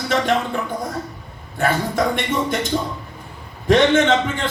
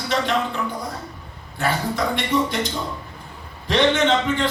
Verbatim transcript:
తోటి ఏమంటూ ఉంటుందా రేషన్ ఇస్తారా నీకు తెచ్చుకో పేరు లేని అప్లికేషన్